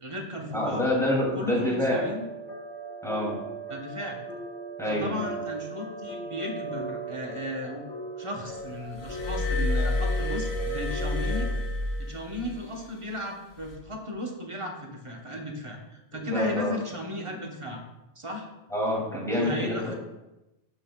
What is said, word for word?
غير اه ده كارفاغال ده ده كلهم الدفاع. مصابين. اه. ده الدفاع. ايوه. فطبعا انشيلوتي بيجبر آه، آه، شخص من اشخاص ال- خط الوسط زي تشاوميني. تشاوميني في الاصل بيلعب في خط الوسط وبيلعب في الدفاع في قلب دفاع، فكده بالظبط هينزل اه. تشاوميني قلب دفاع، صح؟ اه كان بيعمل كده وهيدخل فعلا.